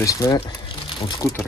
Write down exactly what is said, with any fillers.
Jsme od skutera.